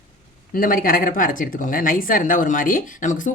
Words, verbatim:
இந்த மாதிரி கரகரப்பாக அரைச்சி எடுத்துக்கோங்க. நைஸாக இருந்தால் ஒரு மாதிரி நமக்கு சூப்